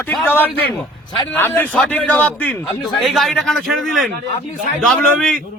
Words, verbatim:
সঠিক জবাব দিন, আপনি সঠিক জবাব দিন। এই গাড়িটা কেন ছেড়ে দিলেন? ডব্লিউবি